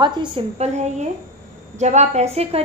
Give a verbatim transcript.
बहुत ही सिंपल है ये। जब आप ऐसे कर